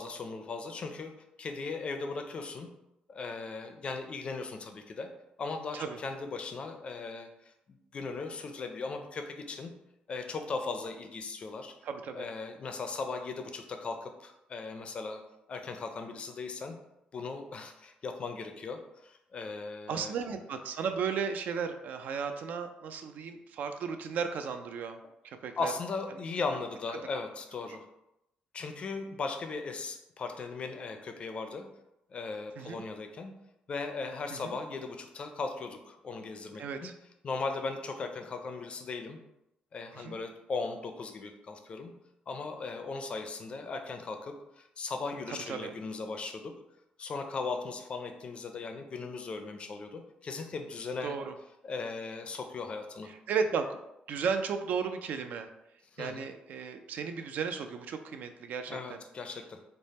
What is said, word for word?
sorunun fazla çünkü kediyi evde bırakıyorsun, eee, yani ilgileniyorsun tabii ki de ama daha çok Tabii. kendi başına, eee, gününü sürdürebiliyor ama bir köpek için, eee, çok daha fazla ilgi istiyorlar. Tabii, tabii. Eee, mesela sabah yedi buçukta kalkıp, eee, mesela erken kalkan birisi değilsen bunu yapman gerekiyor. Eee Aslında evet, bak sana böyle şeyler, eee, hayatına nasıl diyeyim, farklı rutinler kazandırıyor köpekler. Aslında Hani iyi yanları da, dikkatli evet, kalmak doğru. Çünkü başka bir eş partnerimin, eee, köpeği vardı, eee, Hı hı. Polonya'dayken ve, eee, her Hı hı. sabah yedi buçukta kalkıyorduk onu gezdirmek Evet. için. Normalde ben çok erken kalkan birisi değilim. Eee, Hı hani, hı. böyle on dokuz gibi kalkıyorum ama, eee, onun sayesinde erken kalkıp sabah Tabii, yürüyüşüyle tabii. günümüze başlıyorduk. Sonra kahvaltımızı falan ettiğimizde de, yani, günümüz de ölmemiş oluyordu. Kesinlikle bir düzene, Doğru. eee, sokuyor hayatını. Evet, bak, düzen çok doğru bir kelime. Hı hı. Yani, eee, seni bir düzene sokuyor. Bu çok kıymetli gerçekten. Evet, gerçekten.